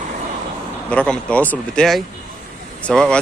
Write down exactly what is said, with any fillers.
ده رقم التواصل بتاعي، سواء